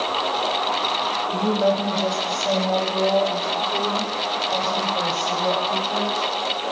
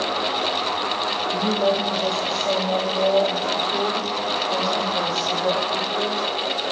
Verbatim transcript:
You love me just the same way, girl, as before? Asking for a cigarette, quickly.